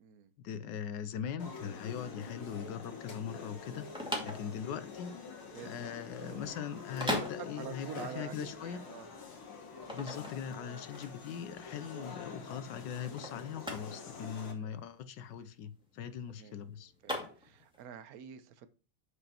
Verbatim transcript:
إمم. د آآ زمان كان هيقعد يحل ويجرّب كذا مرّة وكده، لكن دلوقتي آآ مثلًا هيبدأ إيه، خلاص بيسيبها هيبدأ فيها على كده شوية بالضبط كده على ChatGPT حِل وخلاص على كده هيبُص عليها وخلاص، لكن ما يقعدش يحاول فيها، فهي دي تمام، المشكلة بس. تمام. أنا حقيقي استفدت